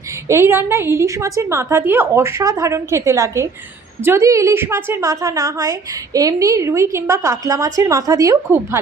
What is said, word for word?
এই রান্না ইলিশ মাছের মাথা দিয়ে অসাধারণ খেতে লাগে। যদি ইলিশ মাছের মাথা না হয়, এমনি রুই কিংবা কাতলা মাছের মাথা দিয়েও খুব ভালো।